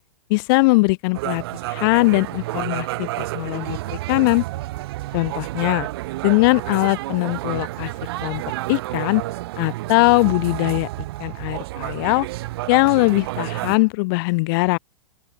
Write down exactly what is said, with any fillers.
Bisa memberikan pelatihan dan informasi teknologi perikanan. Contohnya, dengan alat penentu lokasi kelompok ikan atau budidaya ikan air payau yang lebih tahan perubahan garam.